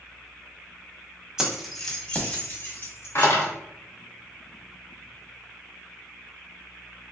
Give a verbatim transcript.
(no speech)